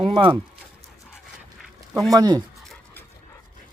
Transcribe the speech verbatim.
똥만 똥만이